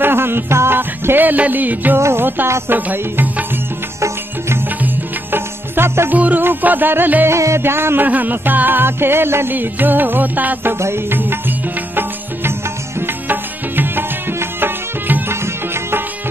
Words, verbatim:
हंसा खेलली जो तास भई। सतगुरु को धर ले ध्यान हंसा खेलली जो तास भई।